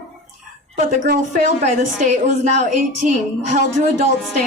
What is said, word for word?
but the girl failed by the state was now eighteen, held to adult standards.